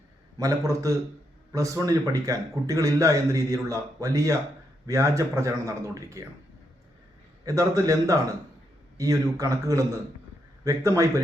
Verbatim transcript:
മലപ്പുറത്ത് പ്ലസ് വണ്ണിൽ പഠിക്കാൻ കുട്ടികളില്ല എന്ന രീതിയിലുള്ള വലിയ വ്യാജ പ്രചരണം നടന്നുകൊണ്ടിരിക്കുകയാണ്. യഥാർത്ഥത്തിൽ എന്താണ് ഈ ഒരു കണക്കുകളെന്ന് വ്യക്തമായി